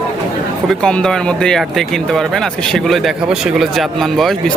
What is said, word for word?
খুবই কম দামের মধ্যে এই হাট থেকে কিনতে পারবেন। আজকে সেগুলোই দেখাবো, সেগুলো জাতমান বয়স